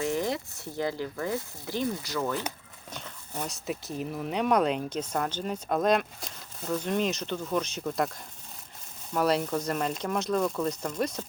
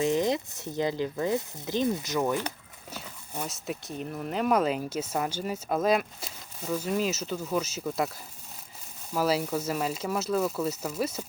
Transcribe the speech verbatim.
ялівець, ялівець Dream Joy. Ось такий, ну не маленький саджанець, але розумію, що тут в горщику так маленько земельки. Можливо, колись там висип,